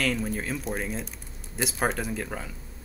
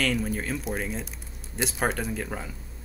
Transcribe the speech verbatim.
when you're importing it, this part doesn't get run.